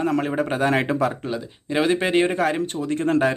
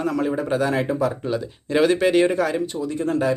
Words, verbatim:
നമ്മളിവിടെ പ്രധാനമായിട്ടും പറഞ്ഞിട്ടുള്ളത്. നിരവധി പേര് ഈ ഒരു കാര്യം ചോദിക്കുന്നുണ്ടായിരുന്നു.